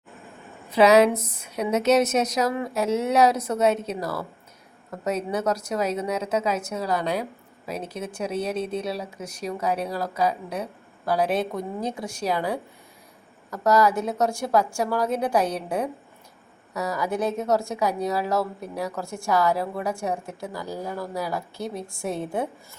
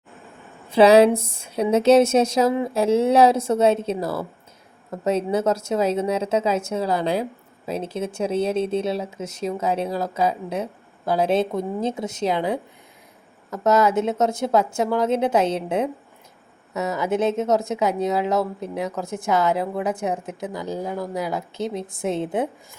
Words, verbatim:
Friends, എന്തൊക്കെയാണ് വിശേഷം? എല്ലാവരും സുഖമായിരിക്കുന്നോ? അപ്പോൾ ഇന്ന് കുറച്ച് വൈകുന്നേരത്തെ കാഴ്ചകളാണ്. അപ്പോൾ എനിക്ക് ചെറിയ രീതിയിലുള്ള കൃഷിയും കാര്യങ്ങളൊക്കെ ഉണ്ട്. വളരെ കുഞ്ഞു കൃഷിയാണ്. അപ്പോൾ അതിൽ കുറച്ച് പച്ചമുളകിൻ്റെ തൈയുണ്ട്. അതിലേക്ക് കുറച്ച് കഞ്ഞിവെള്ളവും പിന്നെ കുറച്ച് ചാരവും കൂടെ ചേർത്തിട്ട് നല്ലോണം ഒന്ന് ഇളക്കി മിക്സ് ചെയ്ത്